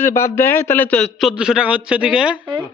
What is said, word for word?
বাদ দেয় তাহলে চোদ্দশো টাকা হচ্ছে এদিকে।